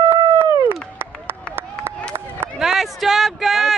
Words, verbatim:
Nice job, guys!